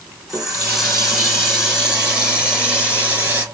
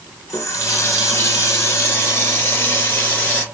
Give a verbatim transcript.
(no speech)